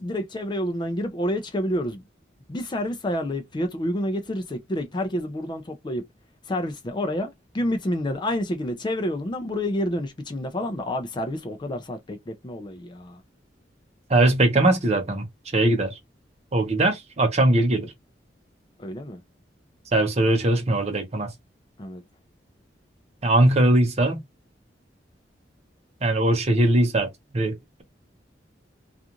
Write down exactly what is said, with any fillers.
direkt çevre yolundan girip oraya çıkabiliyoruz. Bir servis ayarlayıp fiyatı uyguna getirirsek direkt herkesi buradan toplayıp servisle oraya, gün bitiminde de aynı şekilde çevre yolundan buraya geri dönüş biçiminde falan da abi servis o kadar saat bekletme olayı ya. Servis beklemez ki zaten. Şeye gider. O gider, akşam geri gelir. Öyle mi? Servis öyle çalışmıyor, orada beklemez. Evet. Yani Ankaralıysa, yani o şehirliyse artık